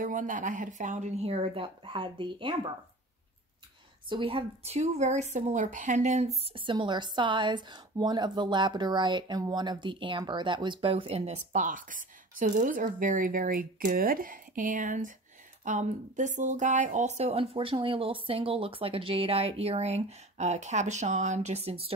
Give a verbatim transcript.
one that I had found in here that had the amber. So we have two very similar pendants, similar size, one of the labradorite and one of the amber that was both in this box. So those are very, very good. And um, this little guy also, unfortunately, a little single, looks like a jadeite earring, uh, cabochon, just in